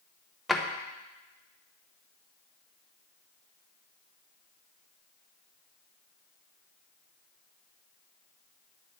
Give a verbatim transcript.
(no speech)